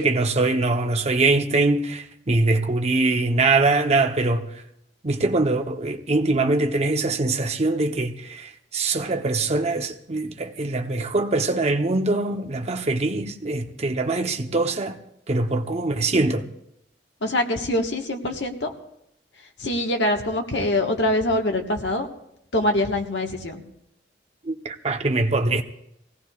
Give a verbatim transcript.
que no soy, no, no soy Einstein ni descubrí nada, nada, pero viste cuando eh, íntimamente tenés esa sensación de que sos la persona, es la, la mejor persona del mundo, la más feliz, este, la más exitosa, pero por cómo me siento. O sea que sí o sí, cien por ciento, si llegaras como que otra vez a volver al pasado, tomarías la misma decisión. Capaz que me pondré